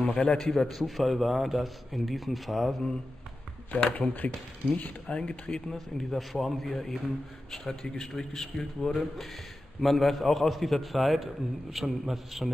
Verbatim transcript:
Ein relativer Zufall war, dass in diesen Phasen der Atomkrieg nicht eingetreten ist, in dieser Form, wie er eben strategisch durchgespielt wurde. Man weiß auch aus dieser Zeit, schon, was schon